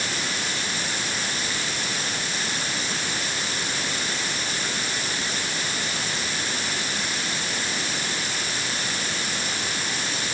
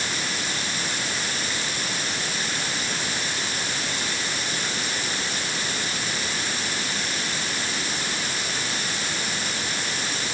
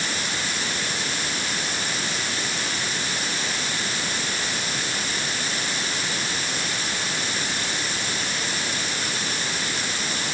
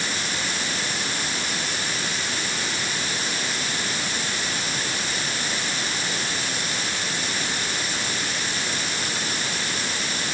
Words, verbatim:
(no speech)